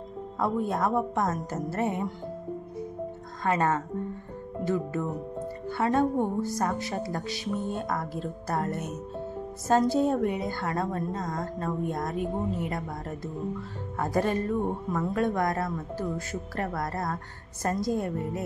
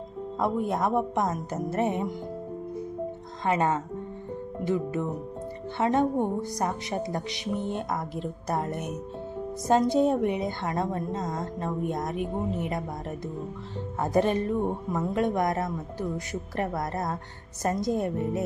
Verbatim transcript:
ಅವು ಯಾವಪ್ಪ ಅಂತಂದರೆ ಹಣ, ದುಡ್ಡು. ಹಣವು ಸಾಕ್ಷಾತ್ ಲಕ್ಷ್ಮಿಯೇ ಆಗಿರುತ್ತಾಳೆ. ಸಂಜೆಯ ವೇಳೆ ಹಣವನ್ನು ನಾವು ಯಾರಿಗೂ ನೀಡಬಾರದು. ಅದರಲ್ಲೂ ಮಂಗಳವಾರ ಮತ್ತು ಶುಕ್ರವಾರ ಸಂಜೆಯ ವೇಳೆ